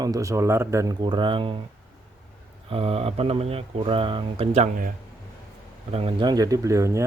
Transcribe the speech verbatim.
untuk solar dan kurang eh, apa namanya kurang kencang ya kurang kencang jadi beliaunya